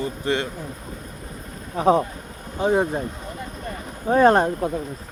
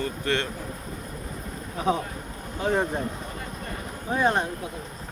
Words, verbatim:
মুহূর্তে হ্যাঁ যাই ওই আলা কথা